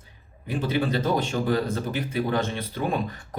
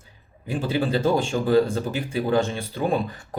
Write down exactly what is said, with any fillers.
Він потрібен для того, щоб запобігти ураженню струмом,